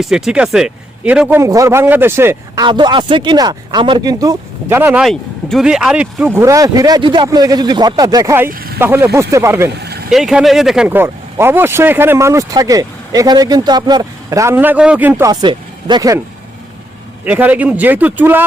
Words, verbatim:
ঠিক আছে, এরকম ঘর বাংলাদেশে আদৌ আছে কিনা আমার কিন্তু জানা নাই। যদি আর একটু ঘোরায় ফিরে যদি আপনাদেরকে যদি ঘরটা দেখাই তাহলে বুঝতে পারবেন। এইখানে এই দেখেন ঘর, অবশ্যই এখানে মানুষ থাকে। এখানে কিন্তু আপনার রান্নাঘরও কিন্তু আছে। দেখেন এখানে কিন্তু যেহেতু চুলা